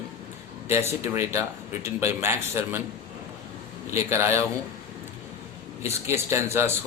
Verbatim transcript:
डेसिटिमेटा written by max Sharman लेकर आया हूँ। इसके स्टैंजास